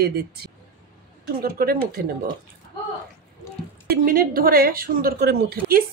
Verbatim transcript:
দিয়ে দিচ্ছি, সুন্দর করে মুছে নেব। তিন মিনিট ধরে সুন্দর করে মুছে